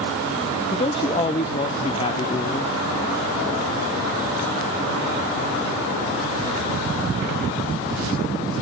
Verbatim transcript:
Don't you always want to be happy, Julie?